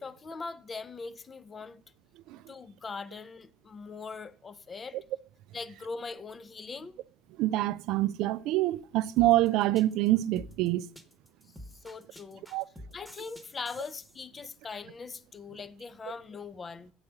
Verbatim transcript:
Talking about them makes me want to garden more of it, like grow my own healing. That sounds lovely. A small garden brings big peace. So true. I think flowers teach us kindness too, like they harm no one.